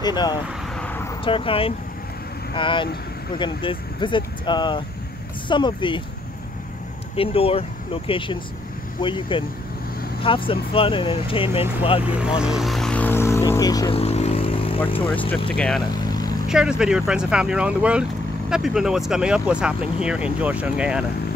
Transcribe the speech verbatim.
in uh, Turkine, and we're going to visit uh, some of the indoor locations where you can have some fun and entertainment while you're on a vacation or tourist trip to Guyana. Share this video with friends and family around the world. Let people know what's coming up, what's happening here in Georgetown, Guyana.